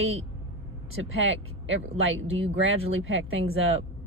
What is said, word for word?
to pack, every, like, do you gradually pack things up